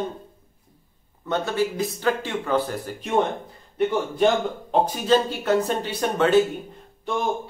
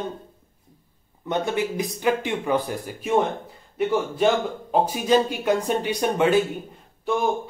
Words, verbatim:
मतलब एक destructive process है। क्यों है? देखो, जब ऑक्सीजन की कंसंट्रेशन बढ़ेगी तो